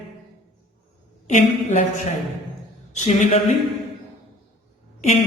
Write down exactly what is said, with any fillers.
in left side. Similarly, in